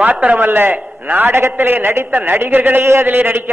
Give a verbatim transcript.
மாத்திரமல்ல, நாடகத்திலே நடித்த நடிகர்களையே அதிலே நடிக்க